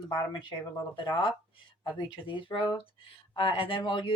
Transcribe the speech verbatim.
the bottom and shave a little bit off of each of these rows. Uh, and then we'll use